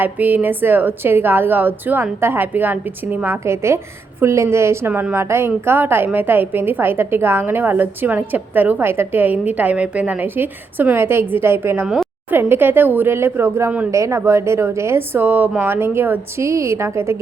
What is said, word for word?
Happiness వచ్చేది కాదు కావచ్చు, అంత హ్యాపీగా అనిపించింది మాకైతే. ఫుల్ ఎంజాయ్ చేసినాం అనమాట. ఇంకా టైం అయితే అయిపోయింది, ఫైవ్ థర్టీ కాగానే వాళ్ళు వచ్చి మనకి చెప్తారు ఫైవ్ థర్టీ అయింది, టైం అయిపోయింది అనేసి. సో మేమైతే ఎగ్జిట్ అయిపోయినాము. ఫ్రెండ్కి అయితే ఊరెళ్ళే ప్రోగ్రామ్ ఉండే నా బర్త్డే రోజే. సో మార్నింగే వచ్చి నాకైతే